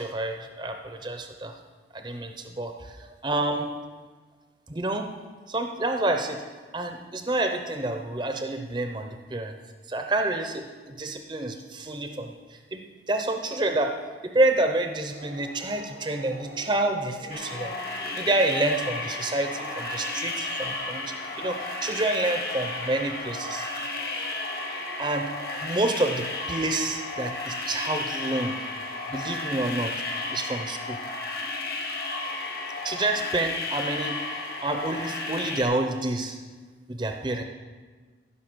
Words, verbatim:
if I, I apologize for that. I didn't mean to, but um, you know, some that's why I said, and it's not everything that we will actually blame on the parents. So I can't really say discipline is fully from. If, there are some children that the parents are very disciplined. They try to train them. The child refuses to learn. Either he learns from the society, from the street, from, from you know, children learn from many places. And most of the place that the child learn, believe me or not, is from school. Children spend how many, um, only, only their holidays with their parents.